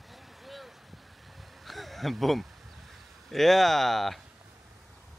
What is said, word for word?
Boom. Yeah.